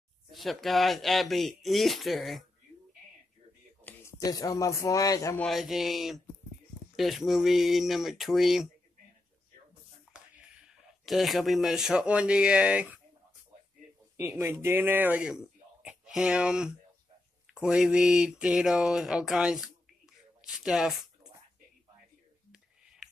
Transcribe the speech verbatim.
What's up, guys? Happy Easter. This on my phone. I'm watching this movie number three. This is gonna be my short one today. Eat my dinner like ham, gravy, potatoes, all kinds of stuff.